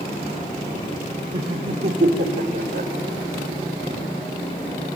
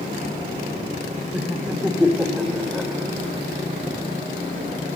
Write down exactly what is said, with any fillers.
(no speech)